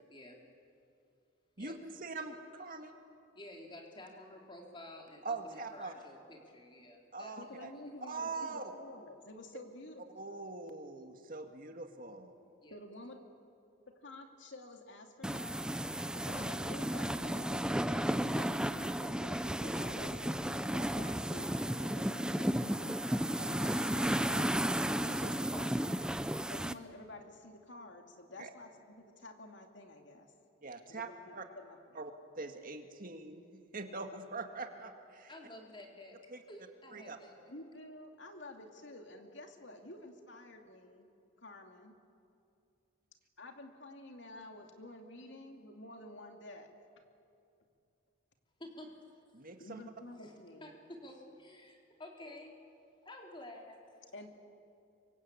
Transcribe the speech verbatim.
Yeah. You can see them, Carmen? Yeah, you gotta tap on her profile and oh, tap on her picture, yeah. Oh, okay. Oh, it was so beautiful. Oh, so beautiful. Yeah. So the one with the conch shell is asked for. Everybody to see the cards, so that's why I need to tap on my thing, I guess. Yeah, tap her. Says eighteen and over. I love that day. I, I love it too. And guess what? You inspired me, Carmen. I've been playing now with doing reading with more than one deck. Mix them up. Okay. I'm glad. And